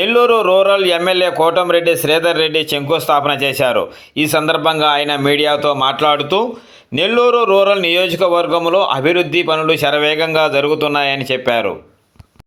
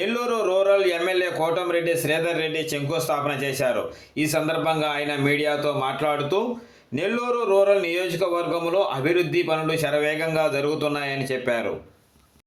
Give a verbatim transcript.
Nellore rural MLA Kotamreddy Sridhar Reddy శంకుస్థాపన చేశారు. ఈ సందర్భంగా ఆయన మీడియాతో మాట్లాడుతూ నెల్లూరు రూరల్ నియోజకవర్గంలో అభివృద్ధి పనులు శరవేగంగా జరుగుతున్నాయని చెప్పారు.